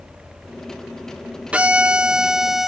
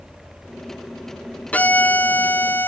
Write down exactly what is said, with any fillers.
(no speech)